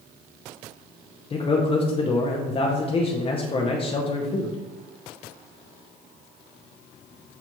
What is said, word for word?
Dick rode close to the door and without hesitation asked for a night's shelter and food.